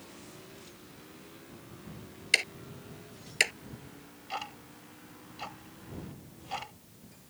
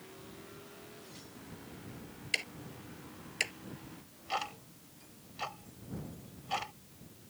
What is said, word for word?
(no speech)